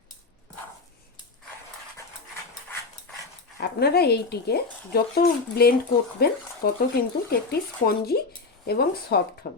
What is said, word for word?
আপনারা এইটিকে যত ব্লেন্ড করবেন তত কিন্তু কেকটি স্পঞ্জি এবং সফট হবে।